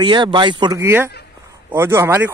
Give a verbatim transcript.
ये बाईस फुट की है और जो हमारी